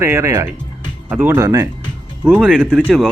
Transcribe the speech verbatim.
ഏറെയായി. അതുകൊണ്ട് തന്നെ റൂമിലേക്ക് തിരിച്ചു പോകാൻ